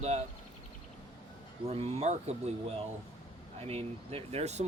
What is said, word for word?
that remarkably well. I mean, there, there's some